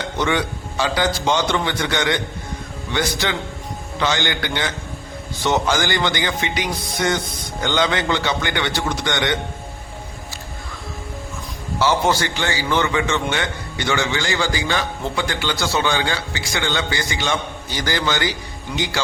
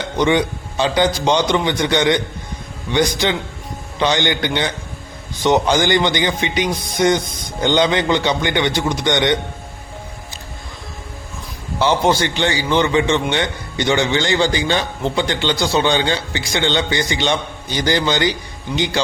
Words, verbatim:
ஒரு attach bathroom வச்சுருக்காரு, western டாய்லெட்டுங்க. So அதுலேயும் பார்த்தீங்கன்னா ஃபிட்டிங்ஸு எல்லாமே உங்களுக்கு கம்ப்ளீட்டாக வச்சு கொடுத்துட்டாரு. ஆப்போசிட்டில் இன்னொரு பெட்ரூம்ங்க. இதோட விலை பார்த்தீங்கன்னா முப்பத்தெட்டு லட்சம் சொல்கிறாருங்க. ஃபிக்ஸட் எல்லாம் பேசிக்கலாம். இதே மாதிரி இங்கே